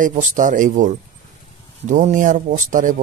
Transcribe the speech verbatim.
এই পোষ্টাৰ এইবোৰ দুনিয়াৰ পোষ্টাৰে